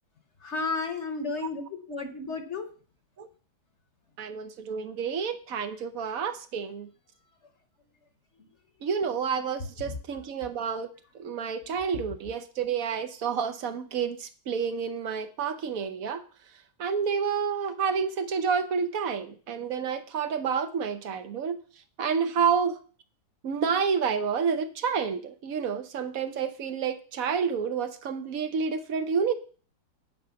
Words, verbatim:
Hi, I'm doing good. What about you? I'm also doing great. Thank you for asking. You know, I was just thinking about my childhood. Yesterday, I saw some kids playing in my parking area and they were having such a joyful time. And then I thought about my childhood and how naive I was as a child. You know, sometimes I feel like childhood was completely different, unique.